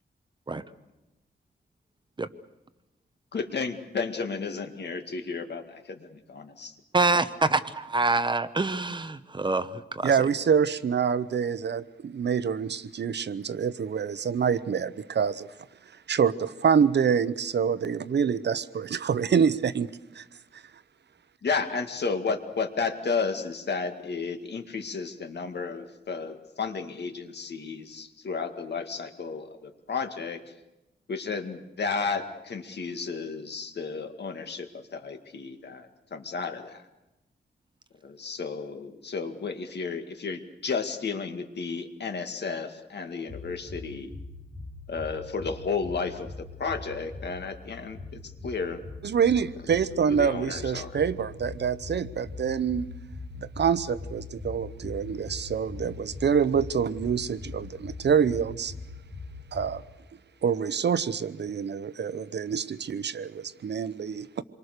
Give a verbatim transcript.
Right. Yep. Good thing Benjamin isn't here to hear about academic honesty. Oh, yeah, research nowadays at major institutions or everywhere is a nightmare because of short of funding, so they're really desperate for anything. Yeah, and so what, what that does is that it increases the number of uh, funding agencies throughout the life cycle of the project, which then that confuses the ownership of the I P that comes out of that. Uh, so, so if you're if you're just dealing with the N S F and the university uh, for the whole life of the project, then at the end it's clear. It's really based on the research paper. That that's it. But then the concept was developed during this, so there was very little usage of the materials. Uh, or resources of the, you know, uh, of the institution. It was mainly